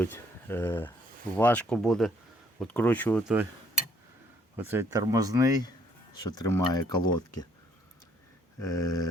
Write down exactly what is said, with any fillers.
Важко буде відкручувати оцей тормозний, що тримає колодки.